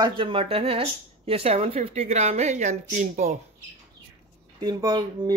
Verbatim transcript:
आज जो मटन है ये सेवन फिफ्टी ग्राम है, यानी तीन पाव तीन पाव